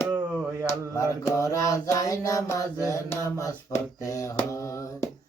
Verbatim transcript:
আল্লাহর ঘর যায় নামাজ নামাজ পড়তে হয়।